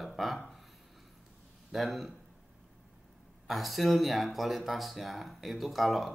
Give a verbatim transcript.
apa, dan hasilnya, kualitasnya itu kalau